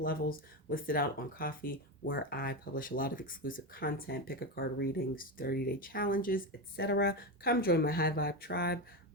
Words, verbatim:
levels listed out on Ko-fi, where I publish a lot of exclusive content, pick a card readings, thirty day challenges, et cetera. Come join my High Vibe tribe.